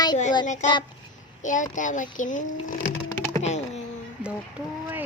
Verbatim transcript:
ตัวนะครับเดี๋ยวจะมากินตั้งดอกด้วย